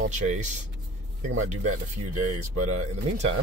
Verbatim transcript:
chase. I think I might do that in a few days, but uh, in the meantime,